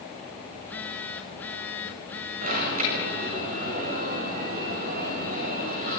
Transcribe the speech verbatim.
(no speech)